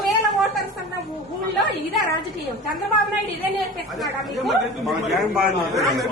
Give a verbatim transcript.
వేల ఓటర్స్ అన్న ఊళ్ళో ఇదే రాజకీయం. చంద్రబాబు నాయుడు ఇదే నేర్పిస్తున్నాడు.